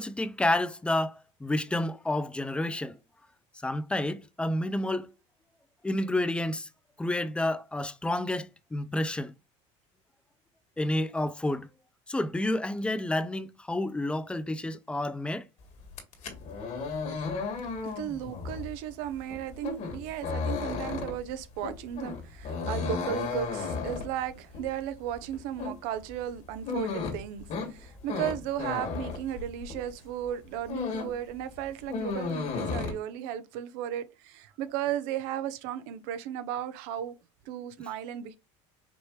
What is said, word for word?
City carries the wisdom of generation. Sometimes a minimal ingredients create the uh, strongest impression in a uh, food. So, do you enjoy learning how local dishes are made? The local dishes are made. I think yes. I think sometimes I was just watching some uh, local cooks. It's like they are like watching some more cultural unfolded things because they have making a delicious food, learning to it, and I felt like local peoples are really helpful for it because they have a strong impression about how to smile and be.